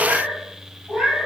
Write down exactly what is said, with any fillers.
(no speech)